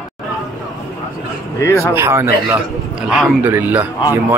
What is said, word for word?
सुभान अल्लाह, अल्हम्दुलिल्लाह। ये